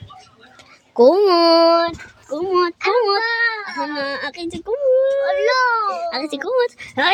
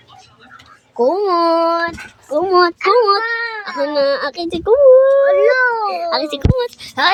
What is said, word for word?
Kumot. Kumot, kumot. Ako na, akin si Kumot. Akin si Kumot.